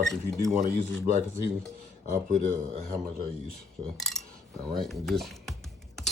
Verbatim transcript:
If you do want to use this black seasoning, I'll put uh, how much I use. So, all right, and just